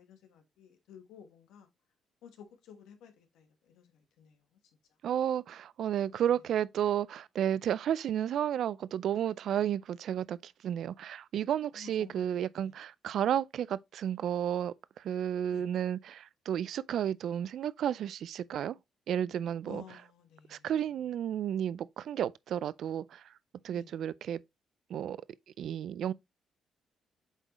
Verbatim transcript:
이런 생각이 들고 뭔가 '어 적극적으로 해 봐야 되겠다.' 이런 이런 생각이 드네요 진짜. 어 어 네. 그렇게 또 네 제가 할 수 있는 상황이라고 또 너무 다행이고 제가 더 기쁘네요. 이건 아 혹시 그 정말요? 약간 가라오케 같은 거 네. 그는 또 익숙하게 좀 생각하실 수 있을까요? 예를 들면 뭐 어 네. 스크린이 뭐 큰 게 없더라도 어떻게 네. 좀 이렇게 뭐 이 영